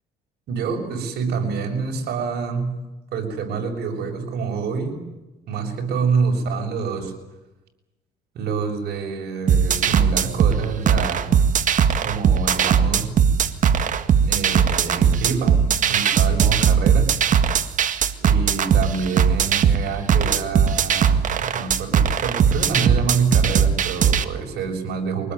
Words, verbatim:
Yo, pues sí, también estaba por el tema de los videojuegos como hobby. Más que todo me gustaban los, los de simular cosas, o sea, como digamos eh, en FIFA, me gustaba el modo carreras y también en N B A que era, no me acuerdo, creo que creo que también se llama mi carrera, pero ese es más de jugar.